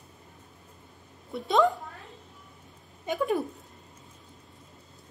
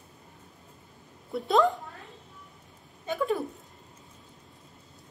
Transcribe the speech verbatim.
Kutu? Eh kutu?